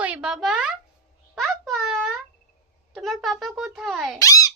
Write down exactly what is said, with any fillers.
ওই বাবা, পাপা, তোমার পাপা কোথায়?